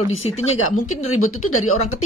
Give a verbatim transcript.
di City-nya nggak mungkin ribut itu dari orang ketiga.